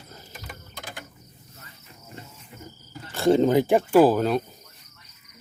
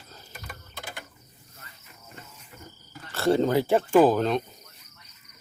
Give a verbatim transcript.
ขึ้นมาจักโตน้อง